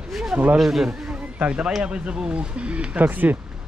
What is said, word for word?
Ну, ладно. Так, давай я вызову такси. такси.